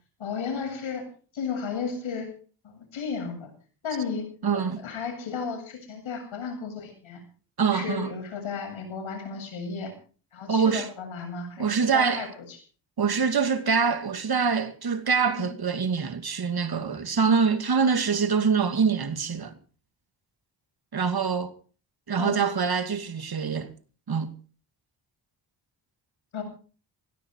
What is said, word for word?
哦，原来是建筑行业是呃这样的。那你嗯还提到了之前在荷兰工作一年，你是比嗯嗯，如说在美国完成了学业，然后哦，我是去了荷兰吗？还我是是到泰在国去？我是就是 gap 我是在就是 gap 了一年去那个，相当于他们的实习都是那种一年期的，然后然后再哦回来继续学业。嗯。哦